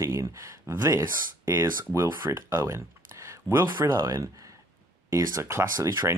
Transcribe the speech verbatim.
fifteen. This is Wilfred Owen. Wilfred Owen is a classically trained